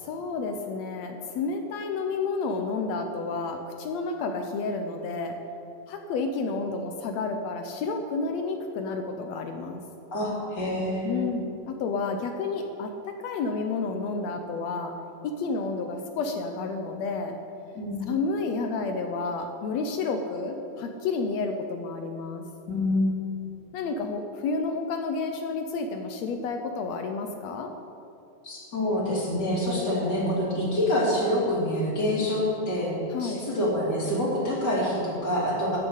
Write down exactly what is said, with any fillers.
そうですね。冷たい飲み物を飲んだ後は口の中が冷えるので、吐く息の温度も下がるから白くなりにくくなることがあります。あ、へうん。え。あとは逆にあったかい飲み物を飲んだ後は息の温度が少し上がるので、うん。寒い野外ではより白くはっきり見えることもあります。うん。何かほ冬の他の現象についても知りたいことはありますか？そうですね。そしたらね、この息が白く見える現象って、はい。湿度がね、すごく高い日とか、あと